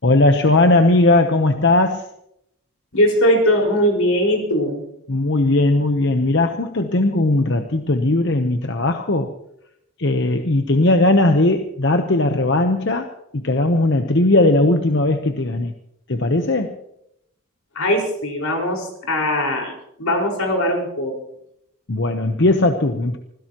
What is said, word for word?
Hola Joana, amiga, ¿cómo estás? Yo estoy todo muy bien, ¿y tú? Muy bien, muy bien. Mirá, justo tengo un ratito libre en mi trabajo eh, y tenía ganas de darte la revancha y que hagamos una trivia de la última vez que te gané. ¿Te parece? Ay, sí, vamos a, vamos a jugar un poco. Bueno, empieza tú.